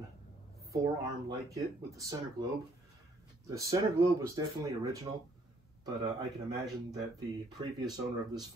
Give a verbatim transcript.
four-arm light kit with the center globe. The center globe was definitely original, but uh, I can imagine that the previous owner of this